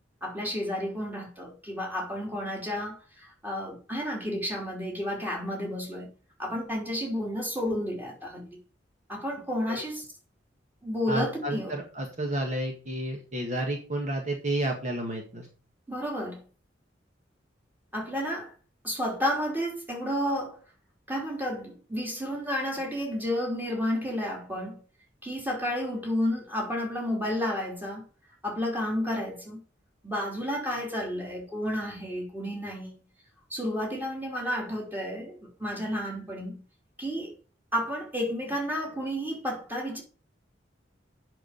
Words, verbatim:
आपल्या शेजारी कोण राहतं किंवा आपण कोणाच्या अ, आहे ना, की रिक्षामध्ये किंवा कॅबमध्ये बसलोय. आपण त्यांच्याशी बोलणंच सोडून दिलंय आता हल्ली. आपण तर कोणाशीच बोलत आजकाल नाही तर आहोत. असं झालंय, की शेजारी कोण राहते तेही आपल्याला माहीत नसतं. बरोबर. आपल्याला स्वतःमध्येच एवढं काय म्हणतात विसरून जाण्यासाठी एक जग निर्माण केलंय आपण, की सकाळी उठून आपण आपला मोबाईल लावायचा, आपलं काम करायचं. बाजूला काय चाललंय, कोण आहे, कोणी नाही. सुरुवातीला म्हणजे मला आठवतंय माझ्या लहानपणी, की आपण एकमेकांना कुणीही पत्ता विच